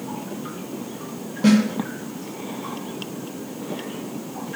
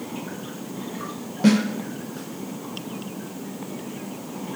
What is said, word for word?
(no speech)